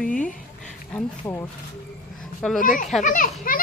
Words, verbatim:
three and four. চলো ওদের খেলা